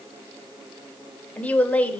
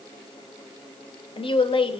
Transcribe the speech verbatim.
And you a lady.